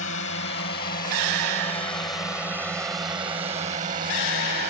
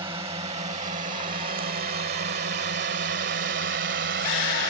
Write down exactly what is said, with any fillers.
(no speech)